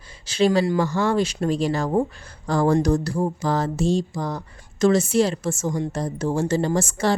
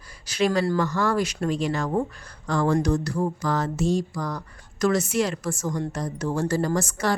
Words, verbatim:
ಶ್ರೀಮನ್ ಮಹಾವಿಷ್ಣುವಿಗೆ ನಾವು ಒಂದು ಧೂಪ ದೀಪ ತುಳಸಿ ಅರ್ಪಿಸುವಂತಹದ್ದು, ಒಂದು ನಮಸ್ಕಾರ